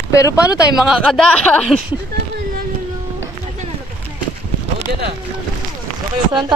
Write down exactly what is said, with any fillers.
Pero paano tayo makakadaan? Saan tayo?